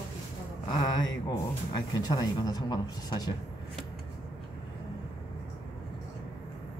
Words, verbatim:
아이고, 아 괜찮아. 이거는 상관없어 사실.